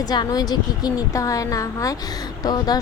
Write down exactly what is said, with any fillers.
জানোই যে কি কি নিতে হয় না হয়। তো